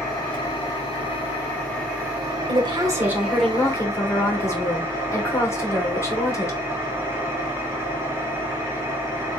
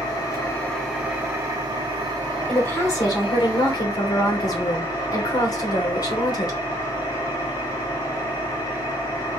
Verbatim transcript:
In the passage, I heard a knocking from Veronica's room and crossed to learn what she wanted.